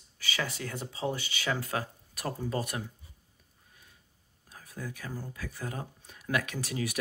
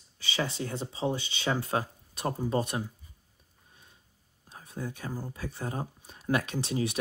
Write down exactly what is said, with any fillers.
chassis has a polished chamfer top and bottom. Hopefully the camera will pick that up. And that continues down